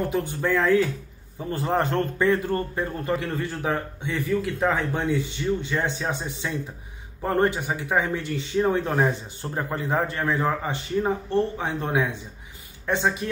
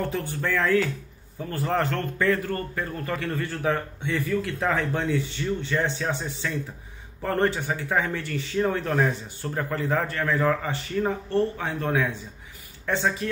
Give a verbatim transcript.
Todos bem aí? Vamos lá, João Pedro perguntou aqui no vídeo da review guitarra Ibanez Gil G S A sessenta. Boa noite, essa guitarra é made in China ou Indonésia? Sobre a qualidade, é melhor a China ou a Indonésia? Essa aqui